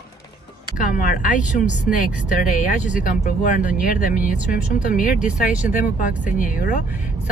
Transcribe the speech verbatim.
Kam marrë aq shumë snacks të reja që si kam provuar ndonjëherë dhe me një çmim shumë të mirë, disa ishin dhe më pak se një euro.